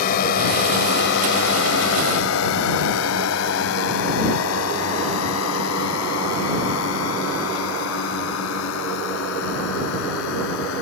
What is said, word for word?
(no speech)